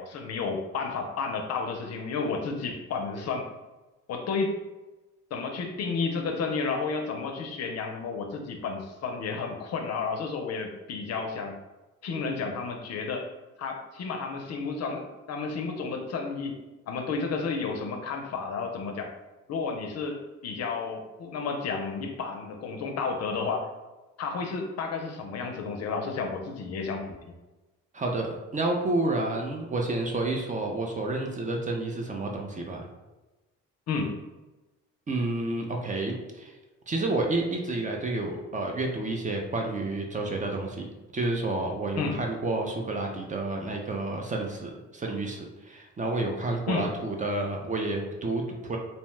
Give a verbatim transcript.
是没有办法办得到的事情，因为我自己本身，我对怎么去定义这个正义，然后要怎么去宣扬什么，我自己本身也很困扰。老实说，我也比较想听人讲，他们觉得他起码他们心目中，他们心目中的正义，他们对这个是有什么看法，然后怎么讲。如果你是比较不那么讲一般的公众道德的话，它会是大概是什么样子的东西？老实讲，我自己也想听。好的，要不然我先说一说我所认知的正义是什么东西吧。嗯嗯 ，OK， 其实我一一直以来都有呃阅读一些关于哲学的东西，就是说我有看过苏格拉底的那个《生死生与死》，然后我有看柏拉图的，我也读普